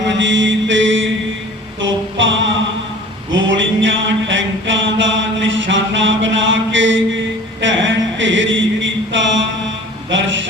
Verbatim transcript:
ਤੇ ਤੋਪਾਂ ਗੋਲੀਆਂ ਟੈਂਕਾਂ ਦਾ ਨਿਸ਼ਾਨਾ ਬਣਾ ਕੇ ਢਹਿ ਢੇਰੀ ਕੀਤਾ ਦਰਸ਼ਨ